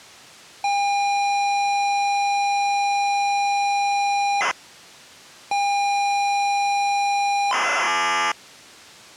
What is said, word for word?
(no speech)